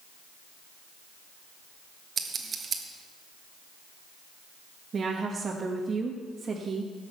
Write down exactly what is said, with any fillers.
"May I have supper with you?" said he.